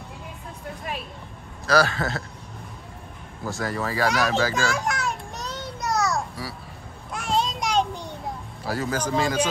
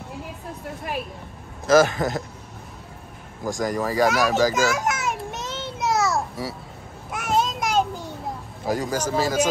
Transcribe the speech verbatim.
And his sister's hating. Uh, what's that? You ain't got nothing back there? That's like Mina. Mm. That is like Mina. Are you missing Mina too?